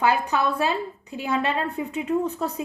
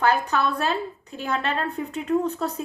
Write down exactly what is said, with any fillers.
five thousand three hundred and fifty to उसको